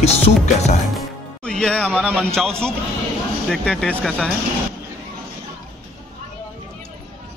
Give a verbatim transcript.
कि सूप कैसा है। तो ये है हमारा मनचाओ सूप, देखते हैं टेस्ट कैसा है।